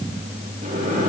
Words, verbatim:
(no speech)